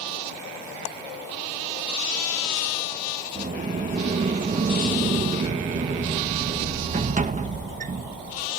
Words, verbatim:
(no speech)